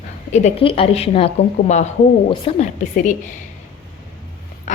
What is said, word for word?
ಇದಕ್ಕೆ ಅರಿಶಿಣ ಕುಂಕುಮ ಹೂವು ಸಮರ್ಪಿಸಿರಿ.